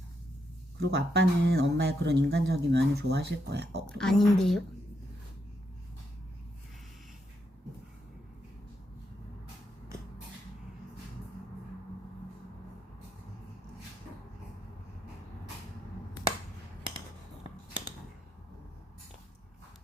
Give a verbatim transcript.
그리고 아빠는 엄마의 그런 인간적인 면을 좋아하실 거야. 어, 아닌데요?